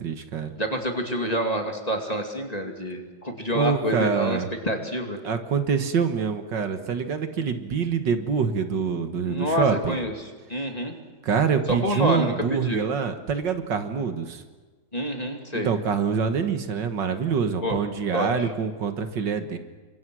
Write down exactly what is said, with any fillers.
triste, cara. Já aconteceu contigo já uma uma situação assim, cara, de co pedir uma Pô, coisa e não cara, expectativa? aconteceu mesmo, cara. Tá ligado aquele Billy the Burger do, do, do Nossa, shopping? conheço. Uhum. Cara, eu Só por pedi um nome, nunca hambúrguer pedi. lá. Tá ligado o Carnudos? Uhum, Então, o sei. Carnudos é uma delícia, né? Maravilhoso. É um pão Pô, de top. alho com contrafilé dentro.